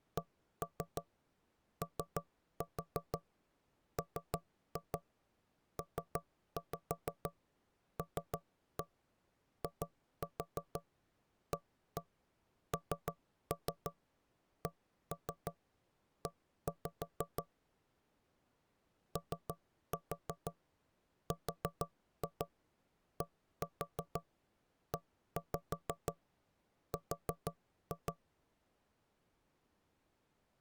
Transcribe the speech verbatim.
(no speech)